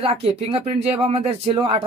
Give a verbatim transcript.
রাখি ফিঙ্গারপ্রিন্ট যেভাবে আমাদের ছিল